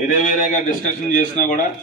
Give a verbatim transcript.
వేరే వేరేగా డిస్కషన్ చేసినా కూడా